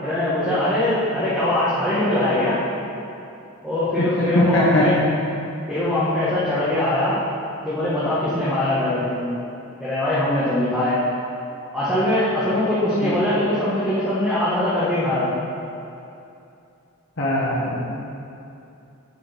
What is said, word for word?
पूछा अरे अरे क्या आज खाली में चला गया। और फिर फिर वो हमने फिर वो हम पे ऐसा चढ़ के आया कि बोले बताओ किसने मारा घर में। कह रहे भाई हमने तो नहीं खाया। असल में असल में कोई कुछ नहीं बोला क्योंकि सब क्योंकि सबने आधा आधा करके खा रहा था। हाँ